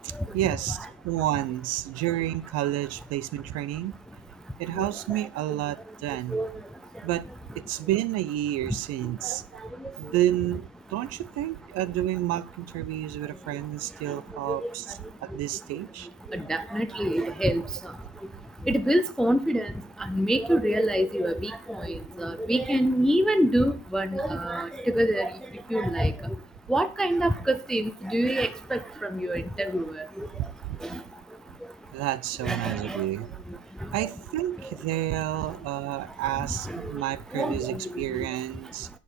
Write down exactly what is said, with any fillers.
Yes, once during college placement training, it helps me a lot then. But it's been a year since. Then, don't you think uh, doing mock interviews with a friend still helps at this stage? Uh, definitely, it helps. Uh, It builds confidence and make you realize your weak points. Uh, we can even do one uh, together if, if you like. What kind of questions do you expect from your interviewer? That's so nice of you. I think they'll uh, ask my previous experience,